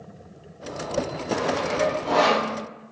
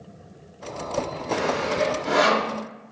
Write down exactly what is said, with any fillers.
(no speech)